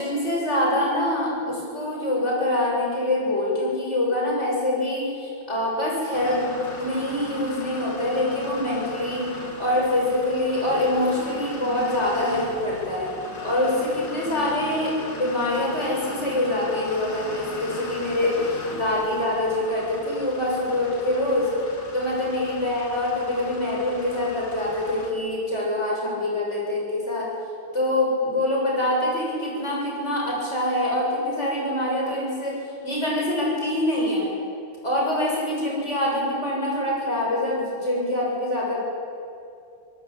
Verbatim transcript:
जिनसे ज़्यादा ना उसको योगा कराने के लिए बोल, क्योंकि योगा ना वैसे भी अ, बस हेल्थ में ही यूज़ नहीं होता है, लेकिन वो मेंटली और फिज़िकली और इमोशनली बहुत ज़्यादा हेल्प करता है। और उससे कितने सारे बीमारियाँ तो ऐसी सही हो जाती है योगा करने से। जैसे कि मेरे दादी दादाजी करते थे योगा सुबह उठ के रोज़, तो मतलब मेरी बहन और कभी-कभी मैं भी उनके साथ लग जाते थे कि चलो आज हम भी कर लेते हैं इनके साथ। तो वो लोग बताते थे कि कितना कितना अच्छा है और कितनी सारी बीमारियां तो इनसे ये करने से लगती ही नहीं है। और वो वैसे भी जिम की आदत भी पड़ना थोड़ा खराब है, जब जिम की आदत भी ज्यादा